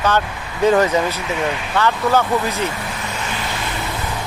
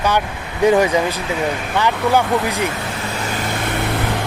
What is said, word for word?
কাঠ বের হয়ে যায় মেশিন থেকে। কাঠ তোলা খুব ইজি।